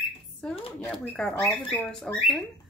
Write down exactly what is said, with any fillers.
So yeah, we've got all the doors open.